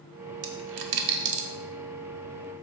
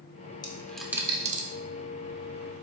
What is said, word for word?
(no speech)